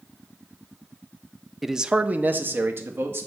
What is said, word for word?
It is hardly necessary to devote